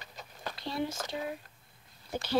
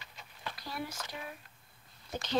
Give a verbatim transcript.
canister. The can